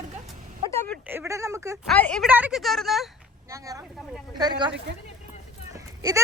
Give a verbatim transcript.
ഇവിടെ നമുക്ക് ഇവിടെ ആരൊക്കെ കയറുന്നത്? ഇത്